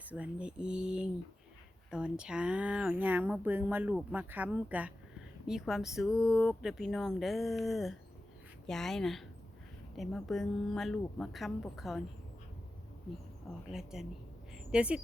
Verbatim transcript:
สวนยายอิงตอนเช้าย่างมาเบิงมาลูบมาค้ำกะมีความสุขเด้อพี่น้องเด้อยายนะได้มาเบิงมาลูบมาค้ำพวกเขานี่นี่ออกแล้วจ้ะนี่เดี๋ยวสิ